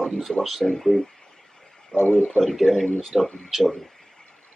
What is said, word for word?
I used to watch the same group. I would play the game and stuff with each other.